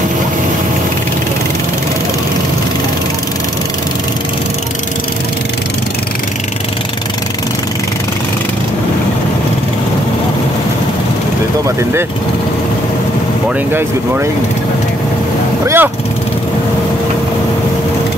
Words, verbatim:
Ito matindi. Morning guys, good morning. Rio!